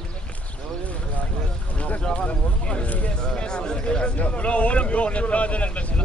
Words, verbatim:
Ulan oğlum yok ne tazelenmesi lan.